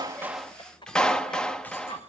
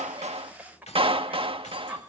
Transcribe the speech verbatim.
(no speech)